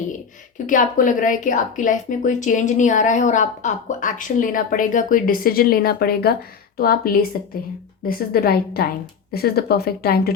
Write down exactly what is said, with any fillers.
क्योंकि आपको लग रहा है कि आपकी लाइफ में कोई चेंज नहीं आ रहा है और आप आपको एक्शन लेना पड़ेगा, कोई डिसीजन लेना पड़ेगा, तो आप ले सकते हैं. This is the right time, this is the perfect time to